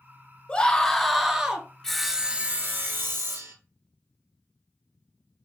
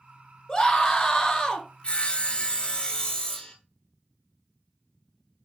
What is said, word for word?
(no speech)